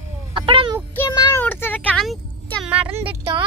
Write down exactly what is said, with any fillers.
அப்புறம் முக்கியமான ஒருத்தரை காமிக்க மறந்துட்டோம்.